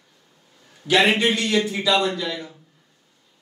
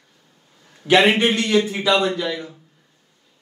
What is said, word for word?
गारंटेडली ये थीटा बन जाएगा।